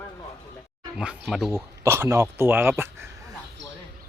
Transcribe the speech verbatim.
มามาดูตอนออกตัวครับ